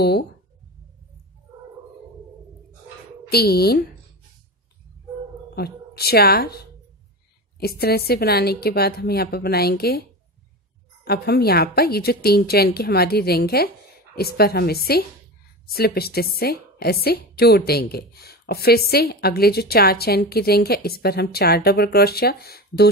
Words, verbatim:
दो, तीन और चार। इस तरह से बनाने के बाद हम यहाँ पर बनाएंगे। अब हम यहाँ पर ये जो तीन चैन की हमारी रिंग है, इस पर हम इसे स्लिप स्टिच से ऐसे जोड़ देंगे और फिर से अगले जो चार चैन की रिंग है, इस पर हम चार डबल क्रोशिया, दो